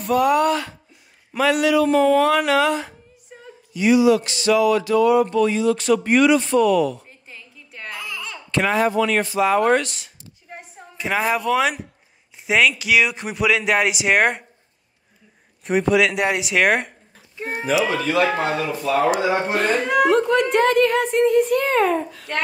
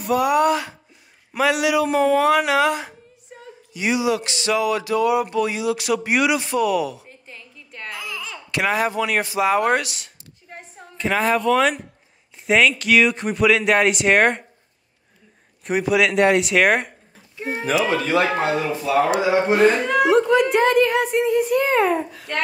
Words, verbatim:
Eva, my little Moana. So you look so adorable. You look so beautiful. Hey, thank you, Daddy. Can I have one of your flowers? You guys so nice. Can I have one? Thank you. Can we put it in Daddy's hair? Can we put it in Daddy's hair? Good. No, but do you like my little flower that I put in? Look what Daddy has in his hair. Daddy